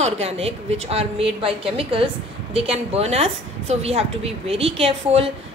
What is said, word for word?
organic which are made by chemicals, they can burn us, so we have to be very careful.